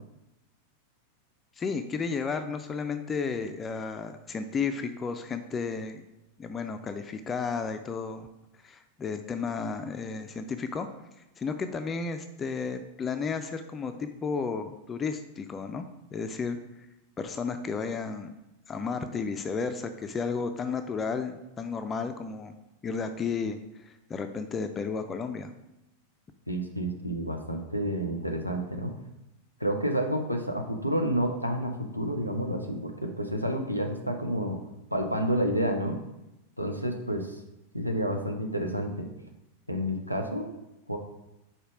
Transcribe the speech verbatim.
Sí, quiere llevar no solamente a científicos, gente, eh, bueno, calificada y todo del tema eh, científico, sino que también este, planea hacer como tipo turístico, ¿no? Es decir, personas que vayan a Marte y viceversa, que sea algo tan natural, tan normal como ir de aquí, de repente de Perú a Colombia. Sí, sí, sí, bastante interesante, ¿no? Creo que es algo pues a futuro, no tan a futuro, digámoslo así, porque pues es algo que ya se está como palpando la idea, ¿no? Entonces, pues sí sería bastante interesante. En mi caso,